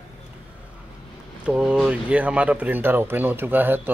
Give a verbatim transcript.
तो ये हमारा प्रिंटर ओपन हो चुका है। तो